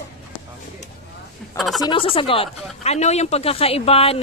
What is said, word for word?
Oh, sino sasagot? Ano yung pagkakaiba